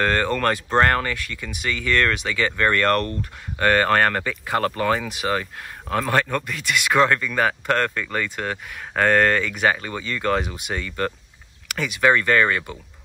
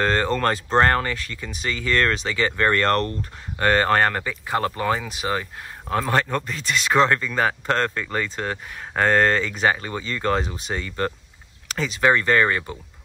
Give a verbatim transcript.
Uh, almost brownish, you can see here, as they get very old. Uh, I am a bit colourblind, so I might not be describing that perfectly to uh, exactly what you guys will see, but it's very variable.